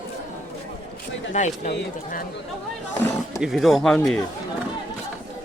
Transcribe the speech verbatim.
ได้เราอยู่กับท่านอีกวิดีโอเขามี